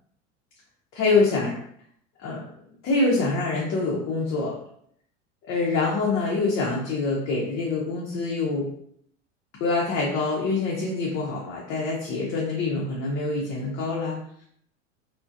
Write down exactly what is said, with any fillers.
他又想呃，他又想让人都有工作，呃，然后呢，又想这个给的这个工资又不要太高，因为现在经济不好嘛，大家企业赚的利润可能没有以前的高了。